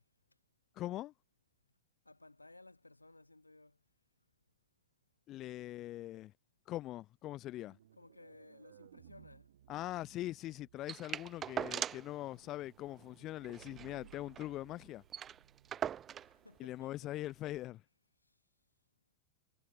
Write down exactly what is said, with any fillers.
¿Cómo? Apantalla a las personas, siento yo. Le... ¿Cómo? ¿Cómo sería? Como que los impresiona. Ah, sí, sí, si traes a alguno que, que no sabe cómo funciona, le decís, mira, te hago un truco de magia. Y le moves ahí el fader.